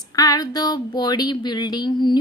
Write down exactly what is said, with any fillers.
are the body building